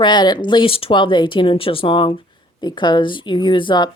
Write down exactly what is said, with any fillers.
spread at least twelve to eighteen inches long because you use up